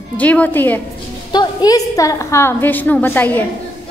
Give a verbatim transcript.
जीव होती है। तो इस तरह, हाँ विष्णु बताइए।